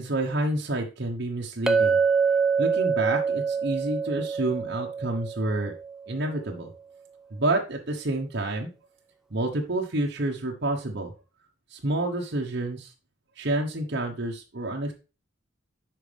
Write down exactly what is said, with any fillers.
That's why hindsight can be misleading. Looking back, it's easy to assume outcomes were inevitable. But at the same time, multiple futures were possible. Small decisions, chance encounters, or unex-